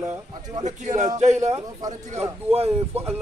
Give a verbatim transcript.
la, a kila jayla, ka duwa ye fo Allah